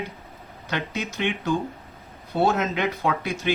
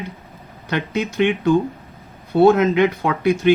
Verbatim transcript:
thirty-three to four hundred forty-three